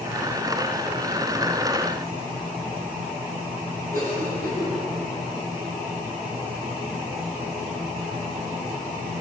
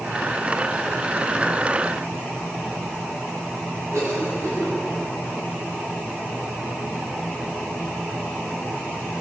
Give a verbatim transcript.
(no speech)